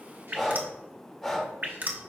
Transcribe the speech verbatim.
(no speech)